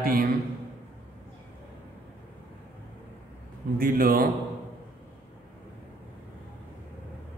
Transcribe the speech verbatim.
team দিল